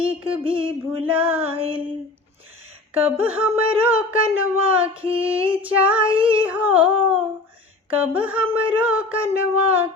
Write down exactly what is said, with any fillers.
एक भी भुलाइल। कब हमरो कनवा खींचाई हो, कब हमरो कनवा